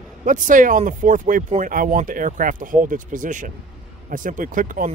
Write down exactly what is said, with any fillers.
Let's say on the fourth waypoint, I want the aircraft to hold its position. I simply click on